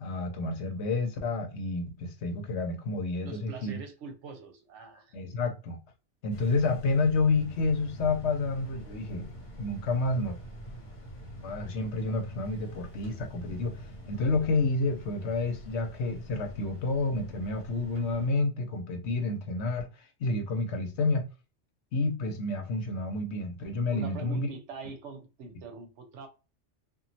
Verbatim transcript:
a tomar cerveza y pues te digo que gané como diez Los doce kilos. placeres culposos. Ah. Exacto. Entonces apenas yo vi que eso estaba pasando, yo dije, nunca más no. Siempre he sido una persona muy deportista, competitiva. Entonces lo que hice fue otra vez, ya que se reactivó todo, meterme a fútbol nuevamente, competir, entrenar y seguir con mi calistenia. Y pues me ha funcionado muy bien. Entonces yo me Una alimento muy bien. preguntita ahí, con, te interrumpo otra